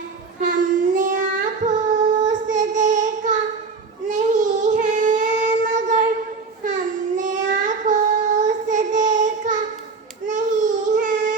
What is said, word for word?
हमने आँखों से देखा नहीं है मगर हमने आँखों से देखा नहीं है